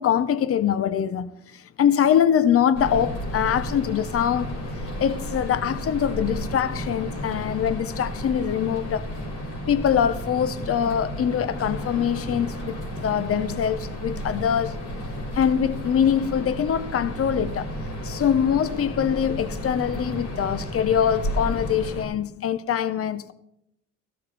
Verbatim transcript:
complicated nowadays. And silence is not the op- uh, absence of the sound, it's uh, the absence of the distractions. And when distraction is removed, uh, people are forced uh, into a confirmations with uh, themselves, with others, and with meaningful. They cannot control it. So most people live externally with uh, schedules, conversations, entertainments,